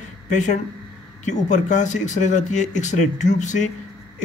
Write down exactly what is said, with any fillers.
patient के ऊपर कहाँ से एक्सरे जाती है, एक्सरे ट्यूब से